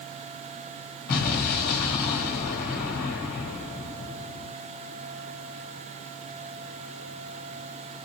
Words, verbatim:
(no speech)